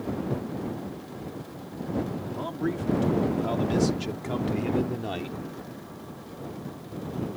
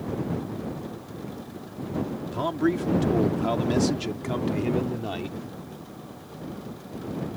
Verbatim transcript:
Tom briefly told how the message had come to him in the night.